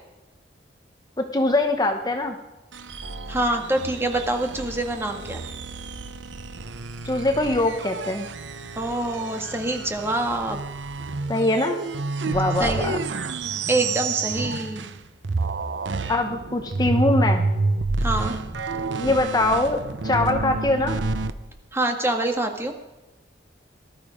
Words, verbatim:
वो चूजा ही निकालते हैं ना। हाँ तो ठीक है, बताओ वो चूजे का नाम क्या है? चूजे को योग कहते हैं। ओह सही जवाब। सही है ना? वाह वाह वाह, एकदम सही। अब पूछती हूँ मैं। हाँ ये बताओ, चावल खाती हो ना? हाँ चावल खाती हूँ।